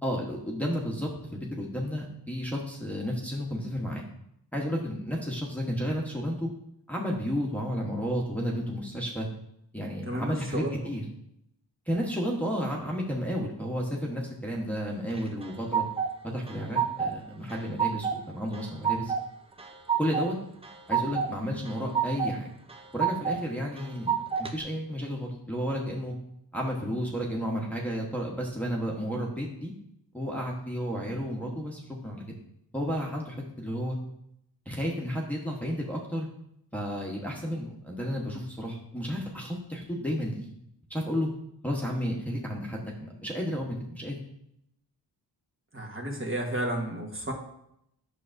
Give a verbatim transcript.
آه، اللي قدّامنا بالضبط في البيت اللي قدّامنا في شخص آه، نفس سِنُّه كان مسافر معاه، عايز أقول لك إن نفس الشخص ده كان شغال نفس شغلانته، عمل بيوت وعمل عمارات وبنى لبنته مستشفى، يعني كمان عمل نفس حاجات شغلانته؟ كتير. كان نفس شغلانته آه، عم عمي كان مقاول، فهو سافر نفس الكلام ده مقاول وفترة فتح في العراق آآ محل ملابس وكان عنده مصنع ملابس، كل دوّة عايز أقول لك ما عملش من وراه أي حاجة، ورجع في الآخر يعني ما فيش أي مشاكل خالص، اللي هو ولا كإنه عمل فلوس ولا كإنه عمل حاجة، يا ترى بس بنى ب مجرد بيت ليه وهو قعد فيه هو وعياله ومراته بس شكرًا على كده. هو بقى عنده حتّة اللي هو خايف إن حد يطلع فينتج أكتر فيبقى أحسن منّه، ده اللي أنا باشوفه الصراحة، ومش عارف أحط حدود دايمًا ليه، مش عارف أقول له خلاص يا عمي خليك عند حدّك، مش قادر أعمل كده، مش قادر. حاجة سيئة فعلًا وخصوصًا